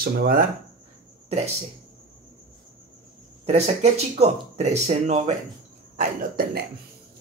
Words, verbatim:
Eso me va a dar trece. ¿trece qué, chico? trece noveno. Ahí lo tenemos.